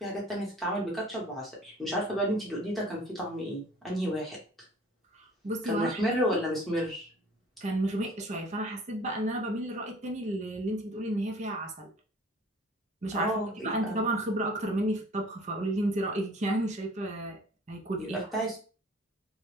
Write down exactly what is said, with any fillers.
في حاجات تانية تتعمل بكاتشب وعسل، مش عارفة بقى اللي أنتِ دُقتيه ده كان فيه طعم إيه، أنهي واحد؟ بُصّي، هو كان أنا ح محمِر والّا مسمِر؟ كان مِغمِق شوية، فأنا حسيت بقى إن أنا باميل للرأي التاني ال اللي أنتِ بتقولي إن هي فيها عسل. مش عارفة آه، قولي لي بقى أنتِ يبقى طبعًا خبرة أكتر منّي في الطبخ، فقولي لي أنتِ رأيِك يعني شايفة هيكون إيه يبقى أحسن؟ بتاع الس